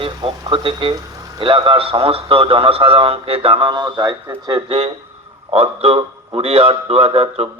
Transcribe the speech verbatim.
পক্ষ থেকে এলাকার সমস্ত জনসাধারণকে জানানো যাইতেছে যে অদ্য কুড়ি আট দু হাজার চব্বিশ